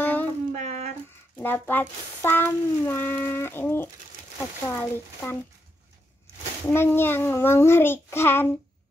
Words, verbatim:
kembar dapat sama. Ini kecualikan, memang yang mengerikan.